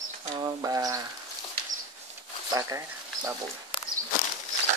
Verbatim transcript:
ba ba cái ba bụi.